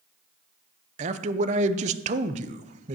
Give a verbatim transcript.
After what I have just told you,